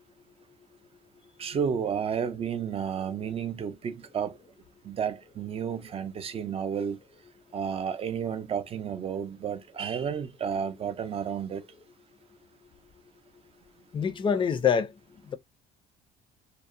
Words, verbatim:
True, I have been uh, meaning to pick up that new fantasy novel uh, anyone talking about, but I haven't uh, gotten around it. Which one is that? The